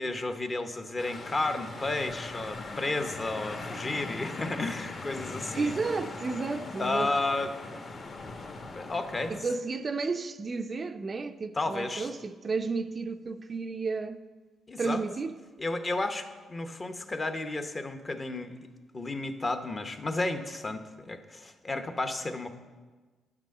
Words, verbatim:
ouvir eles a dizerem carne, peixe, ou presa, ou fugir, e coisas assim. Exato, exato. Uh, ok. E conseguia também dizer, né? Tipo, talvez. Eles, tipo, transmitir o que eu queria exato. transmitir. Eu, eu acho que, no fundo, se calhar iria ser um bocadinho limitado, mas, mas é interessante. Era capaz de ser uma